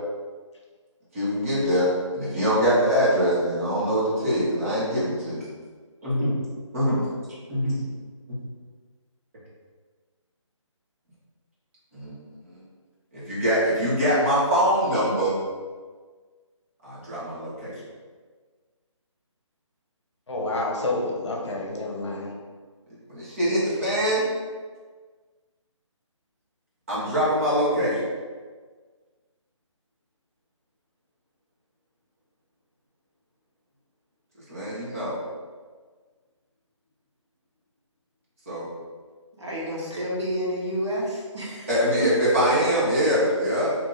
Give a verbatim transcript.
if you can get there, and if you don't got the address, then I don't know what to tell you, because I ain't giving it to you. If you got, if you got my phone number, I'll drop my location. Oh wow, so okay, never mind. When this shit hit the fan, I'm dropping my location. Just letting you know. So. Are you gonna still be in the U S? I mean, if, if I am, yeah, yeah.